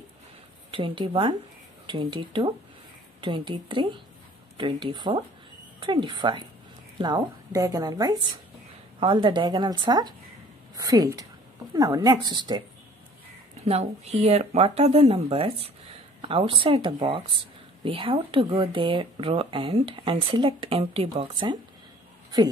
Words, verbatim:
twenty-one, twenty-two, twenty-three, twenty-four, twenty-five. Now diagonal wise all the diagonals are filled. Now next step. Now here what are the numbers outside the box? We have to go there row end and select empty box and